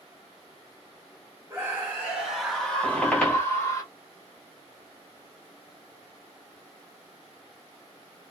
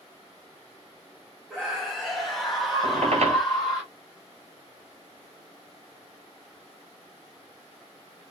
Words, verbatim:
(no speech)